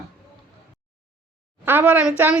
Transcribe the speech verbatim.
আবার আমি চাউমিন